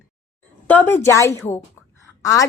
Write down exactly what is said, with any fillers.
তবে যাই হোক, আজ